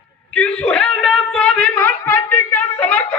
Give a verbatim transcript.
कि सुहेल देव स्वाभिमान पार्टी के समर्थक